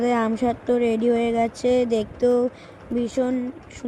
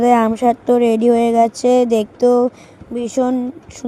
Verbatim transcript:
আম সত্ত্ব রেডি হয়ে গেছে, দেখতেও ভীষণ